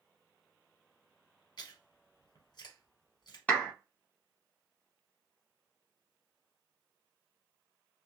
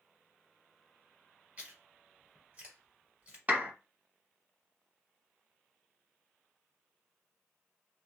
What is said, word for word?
(no speech)